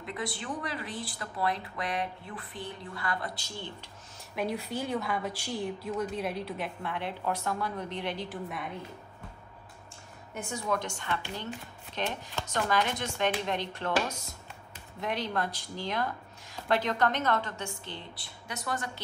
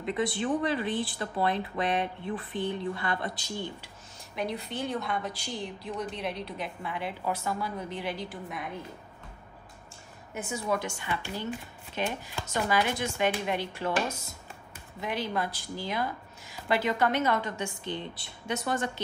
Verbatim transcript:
because you will reach the point where you feel you have achieved. When you feel you have achieved, you will be ready to get married, or someone will be ready to marry you. This is what is happening. Okay, so marriage is very, very close, very much near, but you're coming out of this cage. This was a cage.